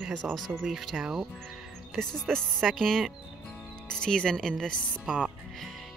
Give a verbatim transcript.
has also leafed out. This is the second season in this spot,